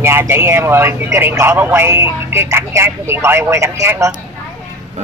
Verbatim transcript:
Nhà chị em rồi cái điện thoại nó quay cái cảnh khác, cái điện thoại quay cảnh khác nữa.